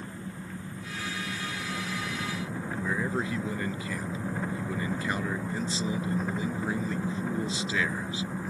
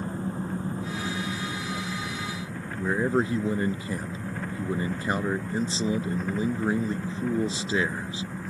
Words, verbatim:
Wherever he went in camp, he would encounter insolent and lingeringly cruel stares.